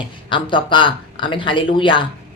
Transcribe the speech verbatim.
am toca, amen, haleluya.